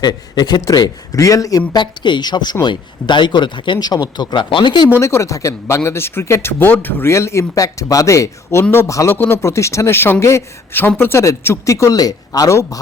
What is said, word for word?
এক্ষেত্রে রিয়েল ইম্প্যাক্টকেই সবসময় দায়ী করে থাকেন সমর্থকরা। অনেকেই মনে করে থাকেন Bangladesh cricket board real impact বাদে অন্য ভালো কোনো প্রতিষ্ঠানের সঙ্গে সম্প্রচারের চুক্তি করলে আরও